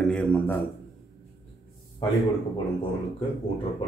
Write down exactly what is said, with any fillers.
நீர்மம் தான் பலி கொடுக்கப்படும் பொருளுக்கு ஊற்றப்படும்.